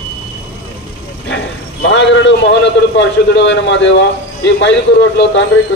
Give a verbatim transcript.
మహాగరుడు మహోన్నతుడు పరిశుద్ధుడు అయిన మా దేవ, ఈ మైదుకూరు రోడ్లో తండ్రి